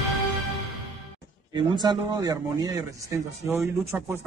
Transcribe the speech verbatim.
Un saludo de armonía y resistencia. Hoy lucho a costa